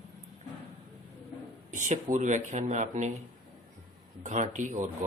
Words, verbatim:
इससे पूर्व व्याख्यान में आपने घाटी और